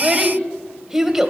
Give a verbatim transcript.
Ready? Here we go.